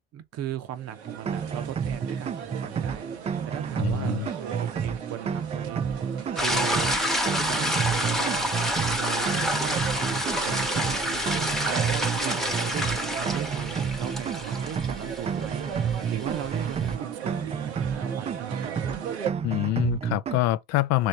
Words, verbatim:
คือความหนักของมันน่ะ เราทดแทนด้วยการฟังฟังได้ แต่ถ้าถามว่า เอ่อ เพลงควรฟังไหม คือ คือสำหรับผมอะ อ๋อ มันเกี่ยวกับว่าด้วย ด้วยความเราแข่งขันเรื่องของน้ำโชว์ไหม หรือว่าเราแลกมากับความสุขในแต่ละวัน อืม ครับ ก็ถ้าความหมาย